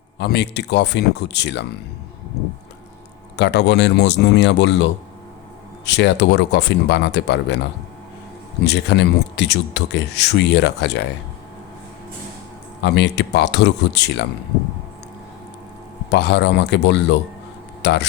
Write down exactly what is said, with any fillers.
আমি একটি কফিন খুঁজছিলাম। কাটাবনের মজনু মিয়া বলল সে এত বড় কফিন বানাতে পারবে না যেখানে মুক্তিযুদ্ধকে শুইয়ে রাখা যায়। আমি একটি পাথর খুঁজছিলাম। পাহাড় আমাকে বলল তার